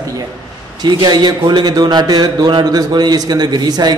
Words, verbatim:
है। ठीक है, ये खोलेंगे दो नाटे दो नाटू दस खोलेंगे, इसके अंदर ग्रीस आएगी।